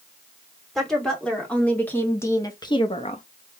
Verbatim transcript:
Doctor Butler only became Dean of Peterborough.